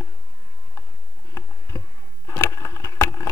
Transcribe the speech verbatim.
(no speech)